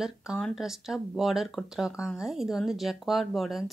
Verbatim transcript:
கான்ட்ராஸ்டாக border கொடுத்துருக்காங்க. இது வந்து ஜெக்வார்ட் பார்டர்ஸ்